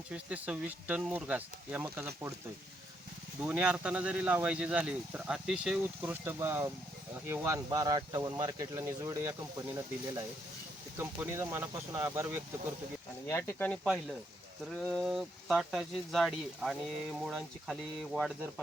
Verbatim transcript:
पंचवीस ते सव्वीस टन मुरघास या मकाचा पडतोय. दोन्ही अर्थानं जरी लावायची झाली तर अतिशय उत्कृष्ट बा हे वाण बारा अठ्ठावन्न मार्केटला निजवडे या कंपनीनं दिलेलं आहे. कंपनीचा मनापासून आभार व्यक्त करतो. आणि या ठिकाणी पाहिलं तर ताटाची जाडी आणि मुळांची खाली वाढ जर